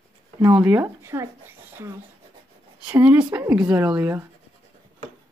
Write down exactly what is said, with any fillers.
Ne oluyor? Çok güzel. Senin resmin mi güzel oluyor?